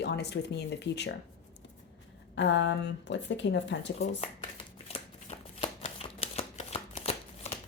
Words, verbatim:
be honest with me in the future. Um, what's the King of Pentacles?